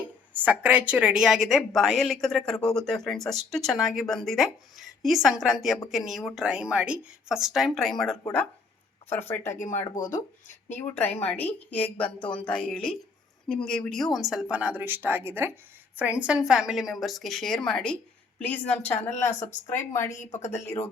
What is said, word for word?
ಸಕ್ಕರೆ ಹೆಚ್ಚು ರೆಡಿಯಾಗಿದೆ. ಬಾಯಲ್ಲಿ ಇಕ್ಕಿದ್ರೆ ಕರ್ಕೋಗುತ್ತೆ ಫ್ರೆಂಡ್ಸ್, ಅಷ್ಟು ಚೆನ್ನಾಗಿ ಬಂದಿದೆ. ಈ ಸಂಕ್ರಾಂತಿ ಹಬ್ಬಕ್ಕೆ ನೀವು ಟ್ರೈ ಮಾಡಿ. ಫಸ್ಟ್ ಟೈಮ್ ಟ್ರೈ ಮಾಡೋರು ಕೂಡ ಪರ್ಫೆಕ್ಟಾಗಿ ಮಾಡ್ಬೋದು. ನೀವು ಟ್ರೈ ಮಾಡಿ ಹೇಗೆ ಬಂತು ಅಂತ ಹೇಳಿ. ನಿಮಗೆ ವಿಡಿಯೋ ಒಂದು ಸ್ವಲ್ಪನಾದರೂ ಇಷ್ಟ ಆಗಿದರೆ ಫ್ರೆಂಡ್ಸ್ ಆ್ಯಂಡ್ ಫ್ಯಾಮಿಲಿ ಮೆಂಬರ್ಸ್ಗೆ ಶೇರ್ ಮಾಡಿ. ಪ್ಲೀಸ್ ನಮ್ಮ ಚಾನಲ್ನ ಸಬ್ಸ್ಕ್ರೈಬ್ ಮಾಡಿ. ಪಕ್ಕದಲ್ಲಿರೋ